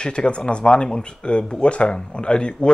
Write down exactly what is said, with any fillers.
Geschichte ganz anders wahrnehmen und äh, beurteilen. Und all die Ur